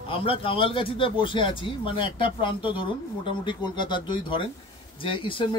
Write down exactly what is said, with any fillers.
আমরা কামালগাছিতে বসে আছি, মানে একটা প্রান্ত ধরুন মোটামুটি কলকাতার যদি ধরেন যে ইস্টার্ন